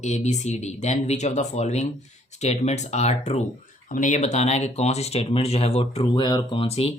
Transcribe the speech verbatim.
A B C D, then which of the following statements are true. हमने ये बताना है कि कौन सी स्टेटमेंट जो है वो ट्रू है और कौन सी